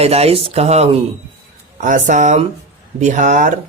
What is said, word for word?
पैदाइश कहाँ हुई? आसाम, बिहार,